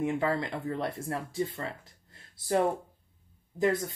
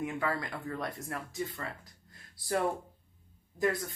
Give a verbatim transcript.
the environment of your life is now different. So there's a